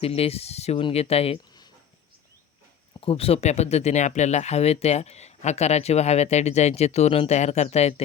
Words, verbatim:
ती लेस शिवून घेत आहे. खूप सोप्या पद्धतीने आपल्याला हवे त्या आकाराचे व हव्या त्या डिझाईनचे तोरण तयार करता येते.